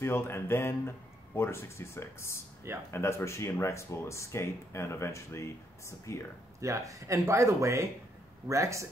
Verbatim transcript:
field, and then Order sixty-six. Yeah. And that's where she and Rex will escape and eventually disappear. Yeah. And by the way, Rex